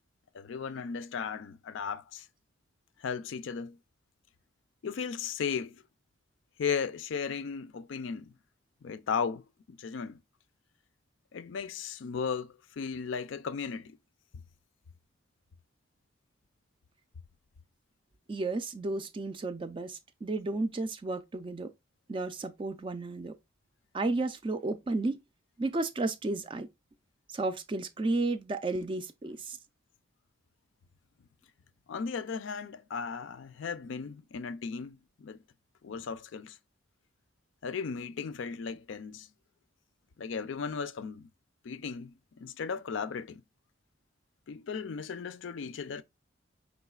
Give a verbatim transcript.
Everyone understands, adapts, helps each other. You feel safe here sharing opinion without judgment. It makes work feel like a community. Yes, those teams are the best. They don't just work together, they are support one another. Ideas flow openly because trust is high. Soft skills create the healthy space. On the other hand, I have been in a team with poor soft skills. Every meeting felt like tense, like everyone was competing instead of collaborating. People misunderstood each other